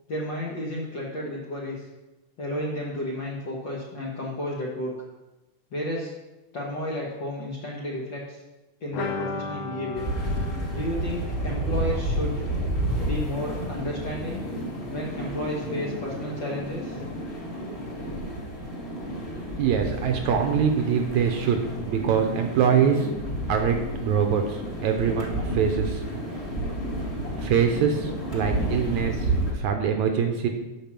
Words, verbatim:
Their mind isn't cluttered with worries, allowing them to remain focused and composed at work, whereas turmoil at home instantly reflects in their professional behavior. Do you think employers should be more understanding when employees face personal challenges? Yes, I strongly believe they should because employees aren't robots. Everyone faces faces like illness, family emergency,